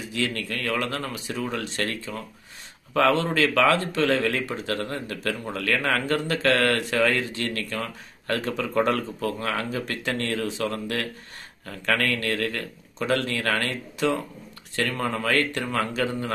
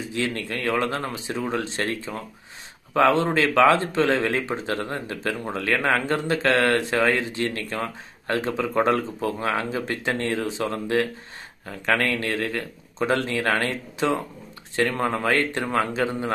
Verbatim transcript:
ஜீர்ணிக்கும், எவ்வளோ தான் நம்ம சிறுகுடல் செரிக்கும். அப்போ அவருடைய பாதிப்புகளை வெளிப்படுத்துறது தான் இந்த பெருங்குடல். ஏன்னா அங்கேருந்து க வயிறு ஜீர்ணிக்கும், அதுக்கப்புறம் குடலுக்கு போகும், அங்கே பித்த நீர் சுரந்து கணைய நீர் குடல் நீர் அனைத்தும் செரிமானமாகி திரும்ப அங்கேருந்து